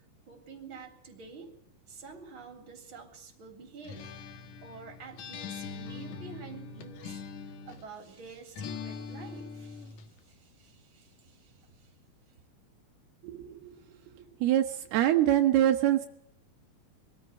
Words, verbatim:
hoping that today, somehow the socks will behave, or at least leave behind clues about their secret life. Yes, and then there's a